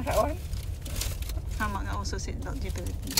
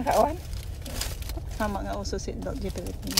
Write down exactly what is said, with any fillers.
Kawan. Sama ngau susit dok je tu.